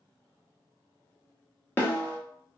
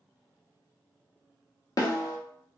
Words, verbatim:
(no speech)